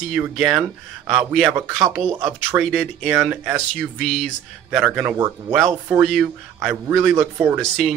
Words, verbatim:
see you again. Uh, we have a couple of traded in S U Vs that are going to work well for you. I really look forward to seeing